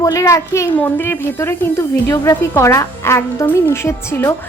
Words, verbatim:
বলে রাখি এই মন্দিরের ভেতরে কিন্তু ভিডিওগ্রাফি করা একদমই নিষেধ ছিল।